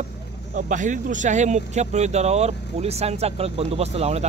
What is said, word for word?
बाहेरील दृश्य आहे, मुख्य प्रवेशद्वारावर पोलिसांचा कडक बंदोबस्त लावण्यात